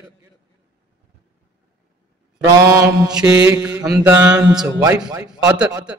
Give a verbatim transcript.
from Sheikh Hamdan's wife, father.